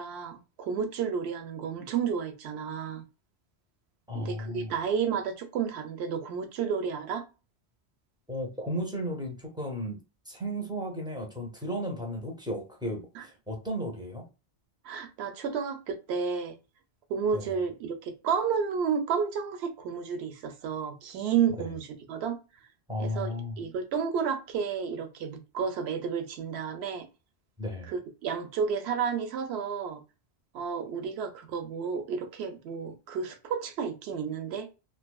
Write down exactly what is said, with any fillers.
고무줄 놀이 하는 거 엄청 좋아했잖아. 근데 그게 어, 나이마다 쪼끔 다른데 너 고무줄 놀이 알아? 어, 고무줄 놀이 조금 생소하긴 해요. 전 들어는 봤는데 혹시 어, 그게 뭐- 어떤 놀이예요? 나 초등학교 때 네네. 고무줄 이렇게 검은 검정색 고무줄이 있었어. 긴 네. 고무줄이거든. 그래서 어, 이걸 동그랗게 이렇게 묶어서 매듭을 진 다음에 네. 그 양쪽에 사람이 서서 어 우리가 그거 뭐 이렇게 뭐 그 스포츠가 있긴 있는데